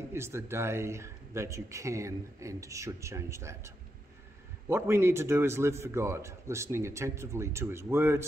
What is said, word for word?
is the day that you can and should change that. What we need to do is live for God, listening attentively to his words,